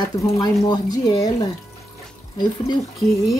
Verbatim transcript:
Vão lá e morde ela. Aí eu falei, o quê?